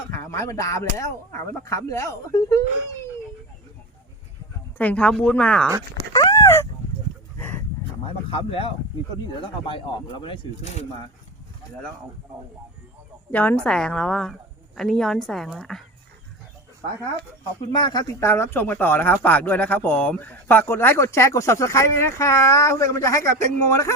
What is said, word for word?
หาไม้มาดามแล้วหาไม้มาค้ำแล้วใส่รองเท้าบูทมาเหรอหาไม้มาค้ำแล้วมีต้นนี้เดี๋ยวต้องเอาใบออกเราไม่ได้สื่อเครื่องมือมาแล้วต้องเอาเอาย้อนแสงแล้วอ่ะอันนี้ย้อนแสงแล้วอ่ะไปครับขอบคุณมากครับติดตามรับชมกันต่อนะครับฝากด้วยนะครับผมฝากกดไลค์กดแชร์กด ซับสไครบ์ ด้วยนะครับเพื่อเป็นกำลังใจให้กับแตงโมนะครับ